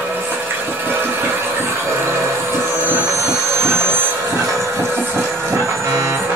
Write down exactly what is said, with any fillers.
(no speech)